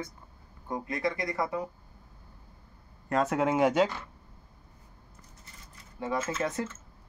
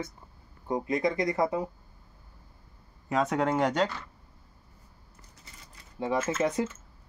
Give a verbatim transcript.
इसको प्ले करके दिखाता हूँ। यहाँ से करेंगे एजेक्ट, लगाते हैं कैसेट।